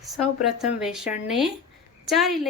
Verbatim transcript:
સૌપ્રથમ વેસણને ચારી લઈએ.